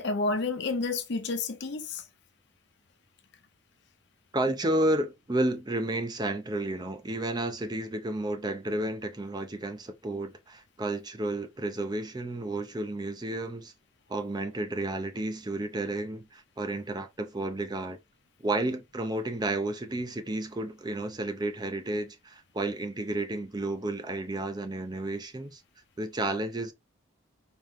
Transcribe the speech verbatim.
evolving in these future cities? Culture will remain central, you know, even as cities become more tech driven, technology can support cultural preservation, virtual museums, augmented reality, storytelling, or interactive public art. While promoting diversity, cities could, you know, celebrate heritage while integrating global ideas and innovations. The challenge is